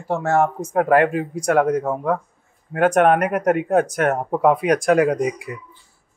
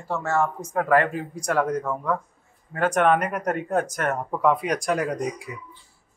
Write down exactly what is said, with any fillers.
तो मैं आपको इसका ड्राइव रिव्यू भी चला के दिखाऊंगा। मेरा चलाने का तरीका अच्छा है, आपको काफ़ी अच्छा लगेगा देख के।